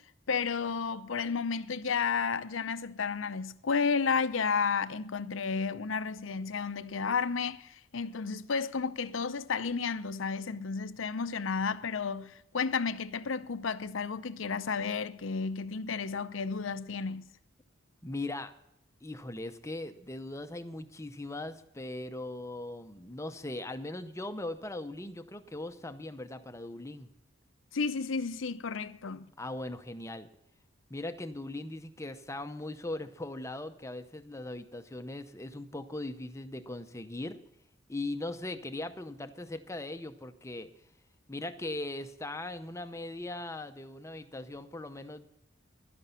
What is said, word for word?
pero por el momento ya, ya me aceptaron a la escuela, ya encontré una residencia donde quedarme, entonces pues como que todo se está alineando, ¿sabes? Entonces estoy emocionada, pero cuéntame, ¿qué te preocupa? ¿Qué es algo que quieras saber? ¿Qué, qué te interesa o qué dudas tienes? Mira, híjole, es que de dudas hay muchísimas, pero no sé, al menos yo me voy para Dublín, yo creo que vos también, ¿verdad? Para Dublín. Sí, sí, sí, sí, sí, correcto. Ah, bueno, genial. Mira que en Dublín dicen que está muy sobrepoblado, que a veces las habitaciones es un poco difícil de conseguir. Y no sé, quería preguntarte acerca de ello, porque mira que está en una media de una habitación por lo menos